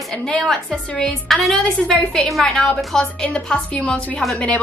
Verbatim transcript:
and nail accessories. And I know this is very fitting right now because in the past few months we haven't been able